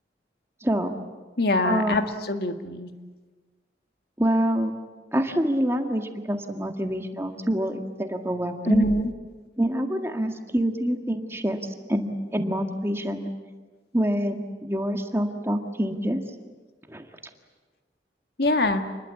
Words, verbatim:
So, Yeah, um, absolutely. well, actually, language becomes a motivational tool instead of a weapon. Hmm. And I want to ask you, do you think shifts in, in motivation when your self-talk changes? Yeah.